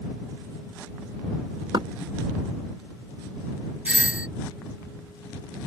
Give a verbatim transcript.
(no speech)